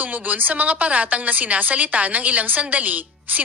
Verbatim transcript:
tumugon sa mga paratang na sinasalita ng ilang sandali,